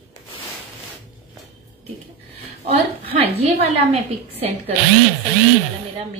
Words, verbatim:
ठीक है। और हाँ, ये वाला मैं पिक सेंड करूंगी, वाला मेरा